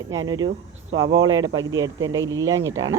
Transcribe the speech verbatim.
ഞാനൊരു സവോളയുടെ പകുതി എടുത്ത് എൻ്റെ കയ്യിൽ ഇല്ലാഞ്ഞിട്ടാണ്.